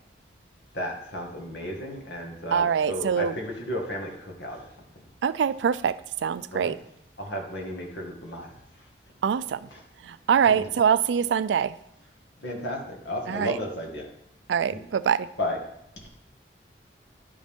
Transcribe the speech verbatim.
That sounds amazing, and uh, All right, so, so I think we should do a family cookout or something. Okay, perfect. Sounds great. I'll have Lainey make her limonada. Awesome. All right, so I'll see you Sunday. Fantastic. Awesome. All I right. love this idea. All right, bye-bye. Bye.